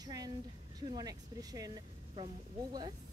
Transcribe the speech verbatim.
Trend two in one Expedition from Woolworths.